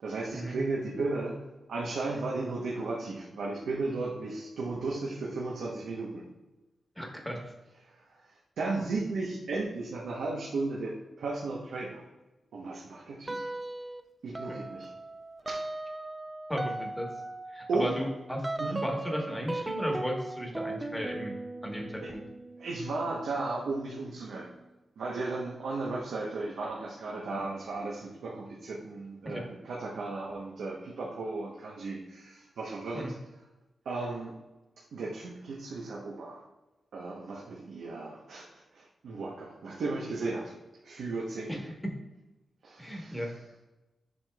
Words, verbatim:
Das heißt, ich kriege die Birne, anscheinend war die nur dekorativ, weil ich bimmel dort mich dumm und dusselig für fünfundzwanzig Minuten. Oh Gott. Dann sieht mich endlich nach einer halben Stunde der Personal Trainer. Und was macht der Typ? Ignoriert mich. Warum wird das? Oh. Aber du, hast, hast du das denn eingeschrieben oder wolltest du dich da einschreiben an dem Termin? Ich war da, um mich umzumelden. Weil deren On-the-Webseite, ich war noch erst gerade da, und es war alles mit super komplizierten äh, Katakana und äh, Pipapo und Kanji, war verwirrend. ähm, der Typ geht zu dieser Oma äh, und macht mit ihr einen Workout, nachdem er mich gesehen hat, für zehn Minuten. Ja.